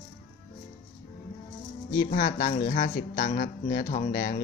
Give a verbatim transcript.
ยี่สิบห้าตังค์หรือห้าสิบตังค์ครับเนื้อทองแดง